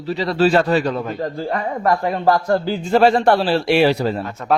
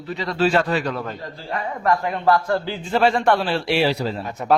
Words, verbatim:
দুইটা তো দুই জাত হয়ে গেল ভাই। বাচ্চা এখন বাচ্চা বীজ দিতে পাইছেন তার জন্য এই হয়েছে ভাইজান। আচ্ছা